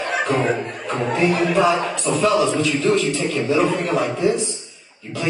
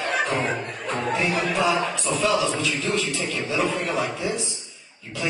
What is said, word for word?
So fellas, what you do is you take your middle finger like this, you place